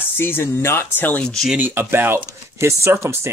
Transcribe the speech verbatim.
season not telling Jenny about his circumstance.